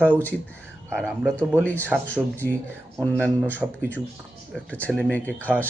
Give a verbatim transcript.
খাওয়া উচিত। আর আমরা তো বলি শাকসবজি অন্যান্য সব কিছু একটা ছেলে মেয়েকে খাওয়া